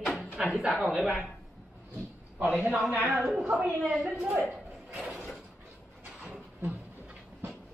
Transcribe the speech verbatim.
อ่านที่สากล่องเลยไปกล่องเลยให้น้องนะเข้าไปยังไงมืดๆ